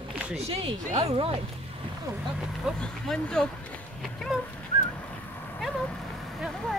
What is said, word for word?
She. She? Oh, right. Oh, oh, oh, mind the dog. Come on. Come on. Out of the way.